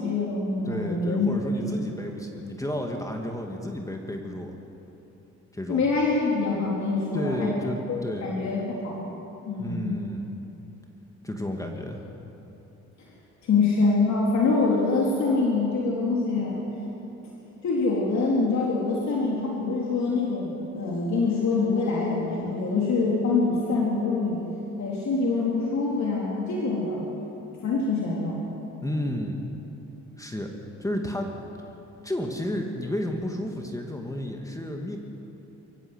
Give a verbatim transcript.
对对，或者说你自己背不起，你知道了这个答案之后，你自己背背不住，这种。没来由比较好，跟你说，对，就对，感觉不好。嗯。嗯，就这种感觉。挺神的，反正我觉得算命这个东西，就有的你知道，有的算命它不是说那种呃给你说你未来怎么样，有的是帮你算，比如说你哎身体有点不舒服呀这种的，反正挺神的。嗯，是，就是他这种其实你为什么不舒服，其实这种东西也是命，